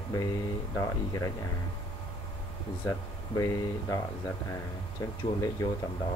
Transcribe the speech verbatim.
b đỏ y a z b đỏ z a chắc chuông lệ vô tầm đó